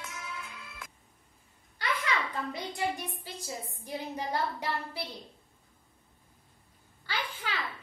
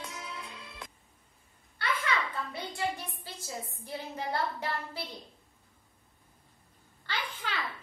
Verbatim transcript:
I have completed these pictures during the lockdown period. I have